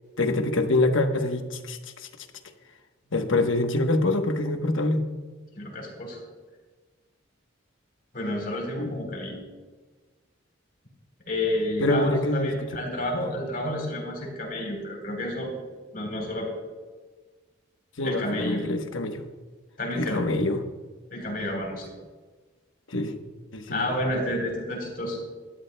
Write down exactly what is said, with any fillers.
De que te pica el pie en la cabeza y chic, chic, chic, chic, chic, chic. Es por eso dicen chino casposo, porque es insoportable. Chino casposo. Bueno, eso lo digo como Cali. Eh, Pero mira digamos que sí se también escucha. al trabajo, al trabajo le solemos decir camello, pero creo que eso no, no solo Sí, el no, aquí también camello, se le dice camello. también El se lo, camello. el camello, bueno, sí. Sí, sí, sí, Ah, sí. bueno, este, este está chistoso.